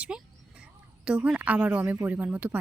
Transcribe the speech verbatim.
তখন আবারও আমি পরিমাণ মতো পানি